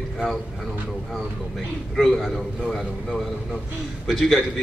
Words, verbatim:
Out, I don't know how I'm gonna make it through. I don't know, I don't know, I don't know. But you got to be